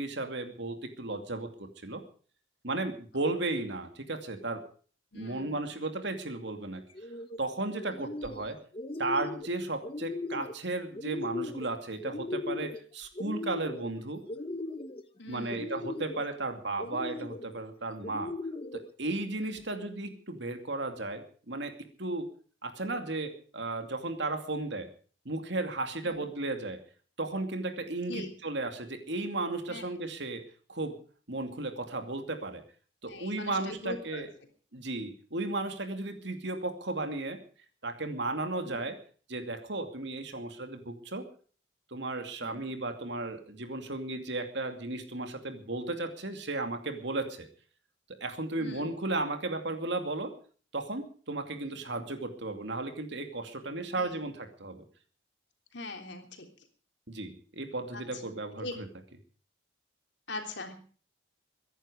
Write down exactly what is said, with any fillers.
হিসাবে বলতে একটু লজ্জাবোধ করছিল। মানে বলবেই না। ঠিক আছে? তার মন হুম। মানসিকতাটাই ছিল বলবে না। তখন যেটা করতে হয়, তার যে সবচেয়ে কাছের যে মানুষগুলো আছে, এটা হতে পারে স্কুল কালের বন্ধু, মানে হুম। এটা হতে পারে তার বাবা, এটা হতে পারে তার মা। তো এই জিনিসটা যদি একটু বের করা যায়, মানে একটু আছে না যে আ যখন তারা ফোন দেয়, মুখের হাসিটা বদলে যায়। তখন কিন্তু একটা জি। ইঙ্গিত চলে আসে যে এই মানুষটার হ্যাঁ। সঙ্গে সে খুব মন খুলে কথা বলতে পারে। তো হ্যাঁ, এই ওই মানুষটার গুরুত্ব মানুষটাকে আছে। জি, ওই মানুষটাকে যদি তৃতীয় পক্ষ বানিয়ে তাকে মানানো যায় যে, "দেখো তুমি এই সমস্যাটাতে ভুগছো। তোমার স্বামী বা তোমার জীবনসঙ্গী যে একটা জিনিস তোমার সাথে বলতে চাচ্ছে, সে আমাকে বলেছে। তো এখন তুমি হুম। মন খুলে আমাকে ব্যাপারগুলা বলো, তখন তোমাকে কিন্তু সাহায্য করতে পারব। নাহলে কিন্তু এই কষ্টটা নিয়ে সারা জীবন থাকতে হবে।" হ্যাঁ, হ্যাঁ, ঠিক। জি, এই পদ্ধতিটা আচ্ছা, কর ব্যবহার এই করে থাকি। আচ্ছা।